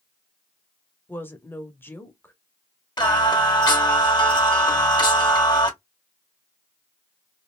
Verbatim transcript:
Wasn't no joke.